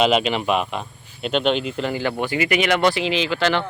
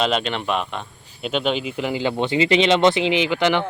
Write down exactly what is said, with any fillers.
Alaga ng baka. Ito daw, dito lang nila bossing. Dito nila bossing iniikot ano?